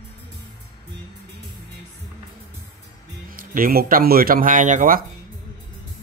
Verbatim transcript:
Điện một trăm mười, một trăm hai mươi nha các bác.